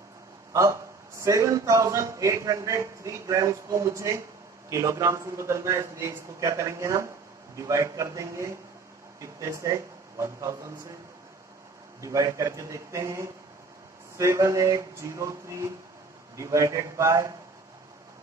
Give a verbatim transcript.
अब सात हज़ार आठ सौ तीन ग्राम्स को मुझे किलोग्राम में बदलना है, इसलिए इसको क्या करेंगे हम डिवाइड कर देंगे, कितने से एक हज़ार से डिवाइड करके देखते हैं। Seven eight zero three divided by